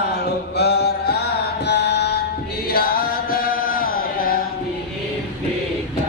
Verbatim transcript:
Al-Qur'an